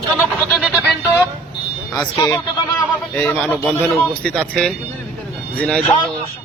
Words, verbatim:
আজকে এই মানববন্ধনে উপস্থিত আছে ঝিনাইদহ